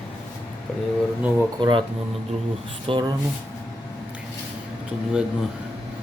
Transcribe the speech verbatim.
Перевернув акуратно на другу сторону. Тут видно